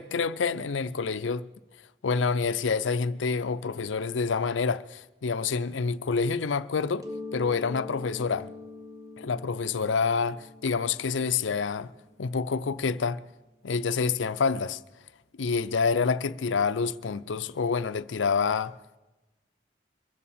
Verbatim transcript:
Creo que en, en el colegio o en la universidad hay gente o profesores de esa manera. Digamos, en, en mi colegio yo me acuerdo, pero era una profesora. La profesora, digamos que se vestía un poco coqueta, ella se vestía en faldas y ella era la que tiraba los puntos, o bueno, le tiraba